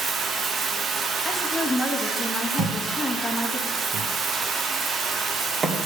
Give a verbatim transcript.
I suppose Mother would say my head was turned by my